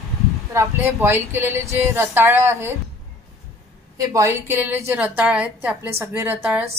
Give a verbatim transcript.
तर आपले हे बॉईल केलेले जे रताळ आहेत, हे बॉईल केलेले जे रताळ आहेत ते आपले सगळे रताळ